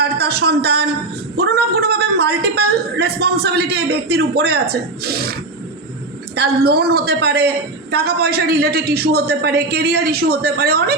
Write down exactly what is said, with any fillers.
আর তার সন্তান কোনো না কোনোভাবে মাল্টিপল রেসপন্সিবিলিটি এই ব্যক্তির উপরে আছে। তার লোন হতে পারে, টাকা পয়সা রিলেটেড ইস্যু হতে পারে, কেরিয়ার ইস্যু হতে পারে, অনেক